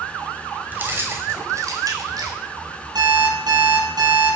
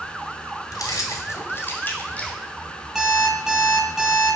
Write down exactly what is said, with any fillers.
(no speech)